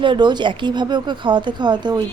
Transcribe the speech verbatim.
রোজ একইভাবে ওকে খাওয়াতে খাওয়াতে ওই